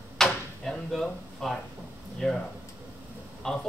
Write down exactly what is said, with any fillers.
and five. Yeah.